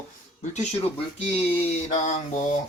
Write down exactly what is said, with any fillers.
물티슈로 물기랑 뭐